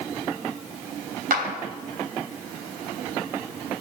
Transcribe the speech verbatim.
(no speech)